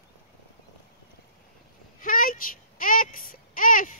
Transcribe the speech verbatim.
H X F